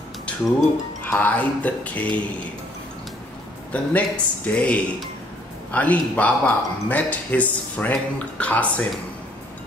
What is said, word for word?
to hide the cave. The next day, Ali Baba met his friend Qasim.